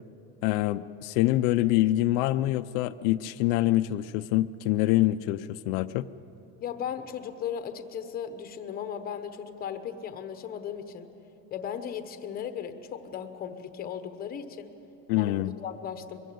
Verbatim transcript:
Ee, senin böyle bir ilgin var mı yoksa yetişkinlerle mi çalışıyorsun? Kimlere yönelik çalışıyorsun daha çok? Ya ben çocukları açıkçası düşündüm ama ben de çocuklarla pek iyi anlaşamadığım için ve bence yetişkinlere göre çok daha komplike oldukları için ben biraz Hmm. uzaklaştım.